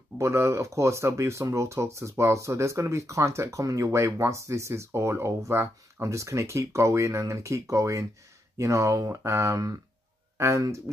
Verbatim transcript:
but uh, of course there'll be some real talks as well. So there's going to be content coming your way once this is all over. I'm just going to keep going. I'm going to keep going, you know, um, and